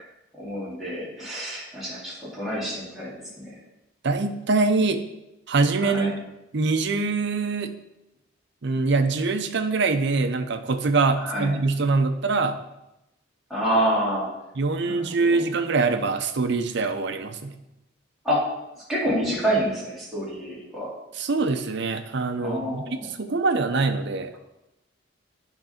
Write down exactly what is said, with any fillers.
思うんで、まあ、じゃあちょっとトライしてみたいですね。だいたい、初めのはい。にじゅう、うん、いや、じゅうじかんぐらいで、なんかコツがつかめるはい。人なんだったら、ああ、なるほ40時ど。間ぐらいあればストーリー自体は終わりますね。あ、結構短いんですね、ストーリーは。そうですね。ああの、いつそあ、こまではないので、